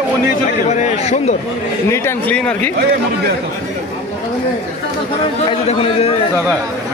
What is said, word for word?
একেবারে সুন্দর neat and clean আর কি। এই যে দেখুন এই যে